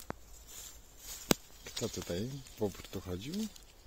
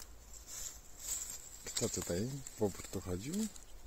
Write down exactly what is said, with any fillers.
Kto tutaj po portu chodził?